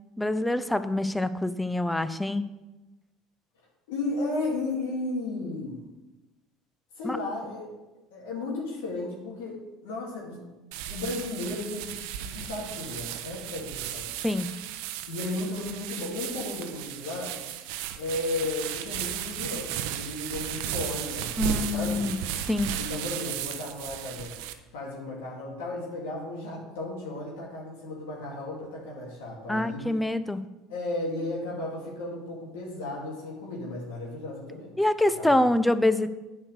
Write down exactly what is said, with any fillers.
Brasileiro sabe mexer na cozinha, eu acho, hein? E, é, e, e, sei Ma- lá, é, é é muito diferente, porque, nossa, o, o brasileiro tem, você sabe cozinhar, essa é a questão. sim. E é muito, muito, muito bom. Mesmo como eu fui lá, é, eu tenho muito privilégio, eles usam muito óleo, sabe? Hum, sim. Então, por exemplo, o macarrão lá casa fazia um macarrão e tal, eles pegavam um jatão de óleo e tacavam em cima do macarrão pra tacar na chapa. Ah, que Aí, medo. é, e aí acabava ficando um pouco pesado assim a comida, mas maravilhosa também, E a questão sabe? de obesidade?